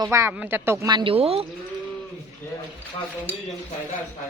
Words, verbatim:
เพราะว่ามันจะตกมันอยู่ข้าวตรงนี้ยังใส่ได้ใส่